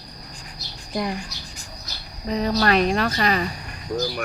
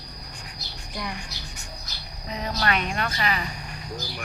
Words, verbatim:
จ้ะเบอร์ใหม่เนาะค่ะเบอร์ใหม่